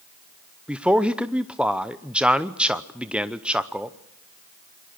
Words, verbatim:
Before he could reply, Johnny Chuck began to chuckle.